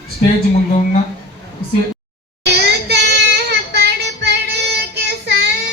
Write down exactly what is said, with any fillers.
stage ముందు ఉన్న